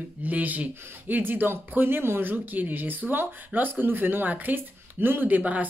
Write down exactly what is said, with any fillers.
léger. Il dit donc, prenez mon joug qui est léger. Souvent, lorsque nous venons à Christ, nous nous débarrassons